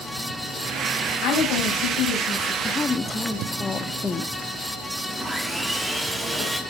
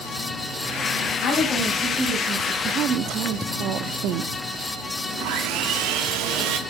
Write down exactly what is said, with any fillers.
I was going to do this. I hadn't told Paul things.